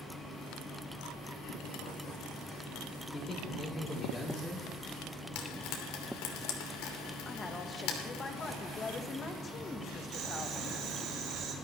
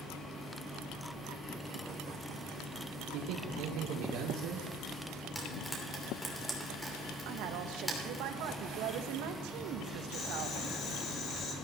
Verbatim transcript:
Do you think anything can be done soon? I had all Shakespeare by heart before I was in my teens, Mister Calvin.